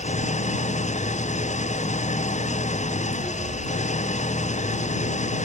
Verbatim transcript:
(no speech)